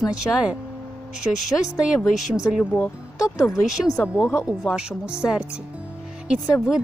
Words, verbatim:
означає, що щось стає вищим за любов, тобто вищим за Бога у вашому серці. І це видно